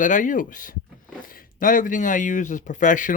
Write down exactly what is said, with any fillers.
that I use. Not everything I use is professional.